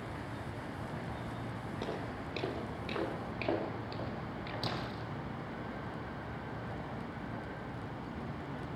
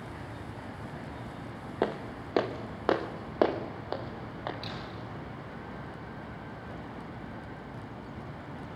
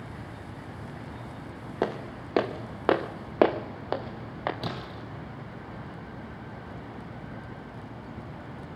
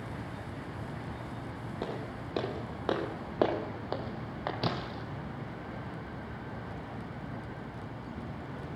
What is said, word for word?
(no speech)